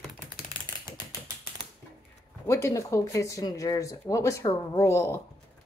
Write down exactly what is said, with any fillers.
What did Nicole Kissinger's, what was her role